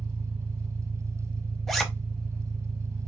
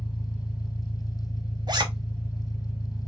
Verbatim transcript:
(no speech)